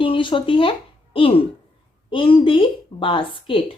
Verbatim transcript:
English होती है इन इन दी basket.